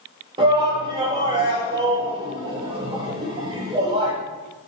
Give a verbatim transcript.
(no speech)